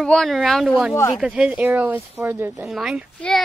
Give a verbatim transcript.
One round one, one because his arrow is further than mine. Yeah.